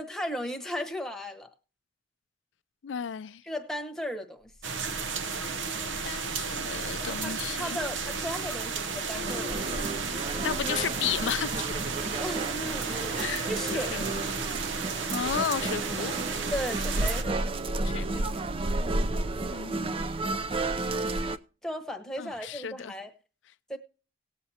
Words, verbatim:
太容易猜出来了。哎，这个单字儿的东西，它它的它装的东西是个单字儿的东西，那不就是笔吗？是水。哦，水壶。对，水杯。这么反推下来，是不是还在